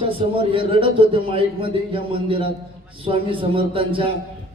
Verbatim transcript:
समोर हे रडत होते माईक मध्ये या मंदिरात स्वामी समर्थांच्या